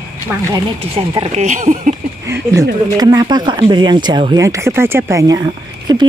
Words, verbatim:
Mangganya disenter ke. Kenapa kok ambil yang jauh? Yang deket aja banyak.